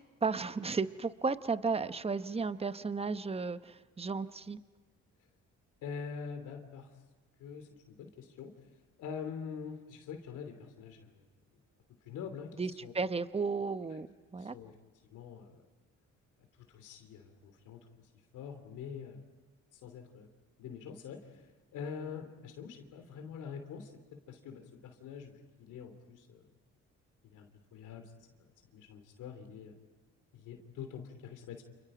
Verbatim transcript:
Pardon, c'est pourquoi tu as pas choisi un personnage, heu, gentil? Heu, bah, parce que c'est une bonne question. Hem, parce que c'est vrai qu'il y en a des personnages, heu, un peu plus nobles, hein, qui Des sont super-héros ouais, ou qui voilà, sont quoi. effectivement, heu, bah, tout aussi, heu, confiants, tout aussi forts, mais heu, sans être, heu, des méchants, c'est vrai. Heu, bah, je t'avoue, j'ai pas vraiment la réponse. C'est peut-être parce que, bah, ce personnage, vu qu'il est en plus, heu, il est impitoyable, c'est c'est un c'est le méchant de l'histoire, il est, heu, il est d'autant plus charismatique.